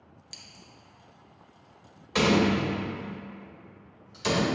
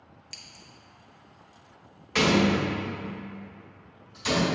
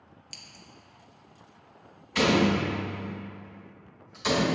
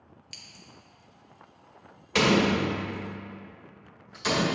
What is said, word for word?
(no speech)